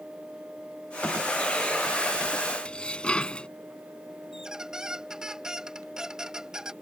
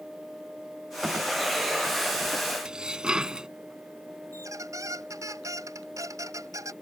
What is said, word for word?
(no speech)